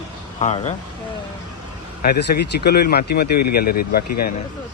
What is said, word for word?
हा का? नाही ते सगळी चिखल होईल, माती माती होईल गॅलरीत, बाकी काय नाही.